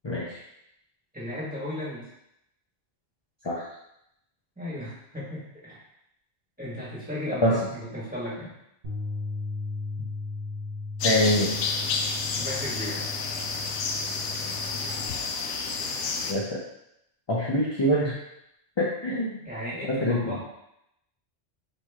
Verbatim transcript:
ماشي. اللعيب ده هويلاند. صح. ايوه. انت هتتفاجئ لما اقول لك، بس. كنت مختار لك يعني. يعني. باك. يا ساتر. هو في مين كتير. يعني انت مثلا. طالبه.